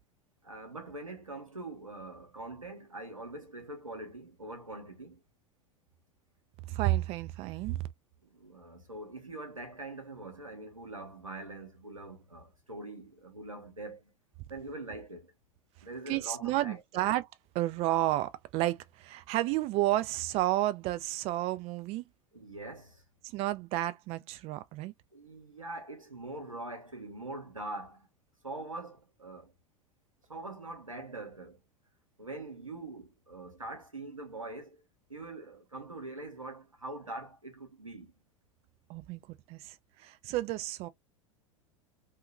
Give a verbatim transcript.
Uh, but when it comes to uh, content, I always prefer quality over quantity. Fine, fine, fine. Uh, so if you are that kind of a watcher, I mean, who love violence, who love uh, story, uh, who love depth, then you will like it. There is a It's lot of not action. that raw. Like, have you watched Saw the Saw movie? Yes. It's not that much raw, right? Yeah, it's more raw actually, more dark. Saw was uh, Saw was not that darker. When you uh, start seeing the boys, you will uh, come to realize what how dark it could be. Oh my goodness. So the Saw